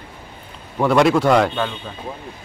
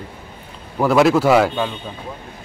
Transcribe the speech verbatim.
তোমাদের বাড়ি কোথায়? বালুকা।